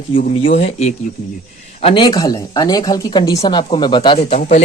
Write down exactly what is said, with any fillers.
युग्म यो है, एक युग्म ये। अनेक हल है, अनेक हल की कंडीशन आपको मैं बता देता हूँ। पहले